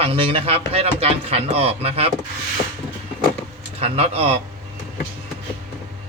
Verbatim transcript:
ฝั่งหนึ่งนะครับให้ทำการขันออกนะครับขันน็อตออก